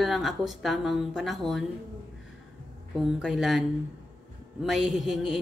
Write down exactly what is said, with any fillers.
lang ako sa tamang panahon kung kailan may hihingiin